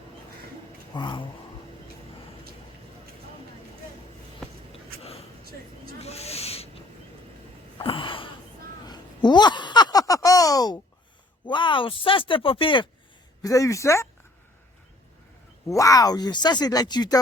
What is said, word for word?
Wow. Wow! Wow! Ça, c'était pas pire. Vous avez vu ça? Wow! Ça, c'est de l'activité.